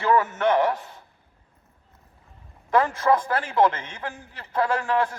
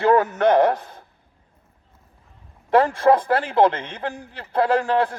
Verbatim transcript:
You're a nurse. Don't trust anybody, even your fellow nurses